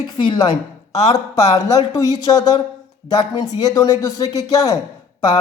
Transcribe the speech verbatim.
field line are parallel to each other, that means ये दोनों एक दूसरे के क्या है,